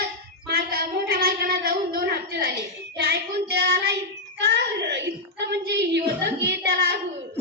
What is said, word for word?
मोठ्या मालकांना जाऊन दोन हप्ते झाले. ते ऐकून त्याला इतका इतकं म्हणजे हे होतं की त्याला